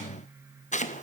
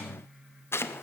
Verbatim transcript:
(no speech)